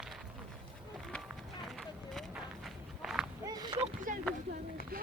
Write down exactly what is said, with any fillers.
Evet, çok güzel gözüküyor arkadaşlar.